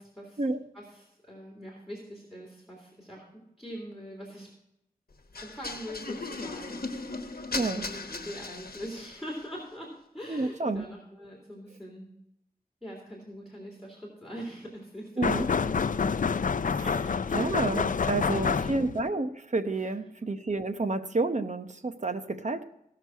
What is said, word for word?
was Mhm. was, äh, mir auch wichtig ist, was ich auch geben will, was ich empfangen will sozusagen. Ja. So der eigentlich. Ja, Da schon. noch mal so 'n bisschen ja, es könnte 'n guter nächster Schritt sein als nächstes Mhm. Ja, also, vielen Dank für die für die vielen Informationen und was du alles geteilt